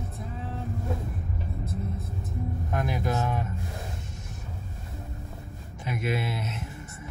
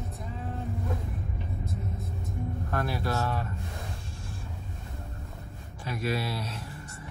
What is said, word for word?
它那个。 它给